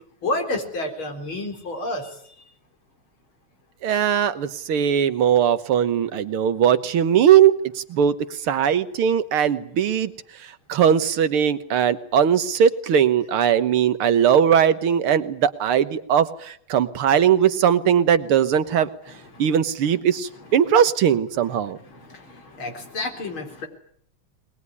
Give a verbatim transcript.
What does that uh, mean for us? Uh, let's say more often, I know what you mean. It's both exciting and bit concerning and unsettling. I mean, I love writing, and the idea of compiling with something that doesn't have even sleep is interesting somehow. Exactly, my friend.